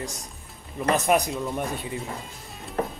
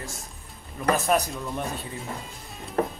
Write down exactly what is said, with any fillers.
es lo más fácil o lo más digerible.